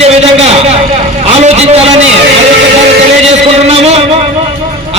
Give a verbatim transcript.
విధంగా ఆలోచించాలని తెలియజేసుకుంటున్నాము.